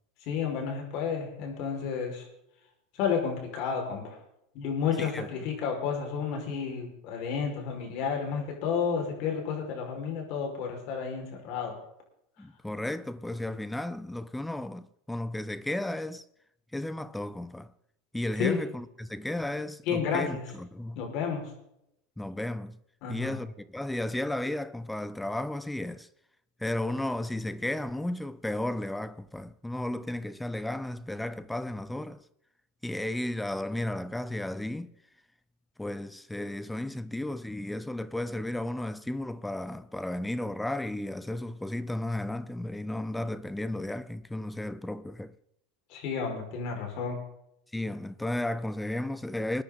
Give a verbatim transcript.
Sí, hombre, no se puede. Entonces, solo complicado, compa. Y Sí, muchos sacrifican cosas, son así, eventos familiares, más que todo, se pierde cosas de la familia, todo por estar ahí encerrado. correcto, pues y al final lo que uno con lo que se queda es que se mató, compa. Y el jefe con Sí, lo que se queda es, bien, ok, me gracias. tocó, Nos vemos. nos vemos. Y eso es Ajá. lo que pasa. Y así es la vida, compa. El trabajo así es. Pero uno, si se queja mucho, peor le va, compa. Uno solo tiene que echarle ganas, esperar que pasen las horas y e ir a dormir a la casa y así. Pues eh, son incentivos y eso le puede servir a uno de estímulo para, para venir a ahorrar y hacer sus cositas más adelante, hombre, y no andar dependiendo de alguien, que uno sea el propio jefe. Sí, hombre, tiene razón. Sí, hombre, entonces aconsejemos, eh,